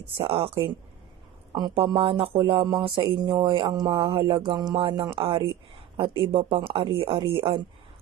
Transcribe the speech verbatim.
sa akin. Ang pamana ko lamang sa inyo ay ang mahalagang manang ari at iba pang ari-arian.